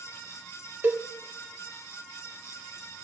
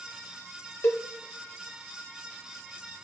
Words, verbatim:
(no speech)